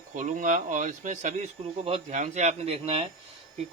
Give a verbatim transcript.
खोलूंगा और इसमें सभी स्क्रू को बहुत ध्यान से आपने देखना है कि